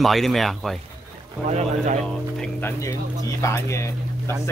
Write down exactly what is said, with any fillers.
買啲咩啊？喂，買咗個平等院紙板嘅特色。